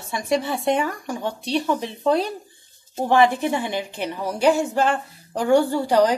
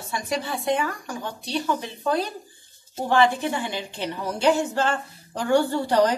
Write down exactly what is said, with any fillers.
بس هنسيبها ساعة، هنغطيها بالفويل وبعد كده هنركنها ونجهز بقى الرز وتوابل